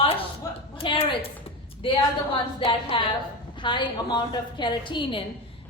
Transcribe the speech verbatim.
Carrots, they are the ones that have high amount of keratin in,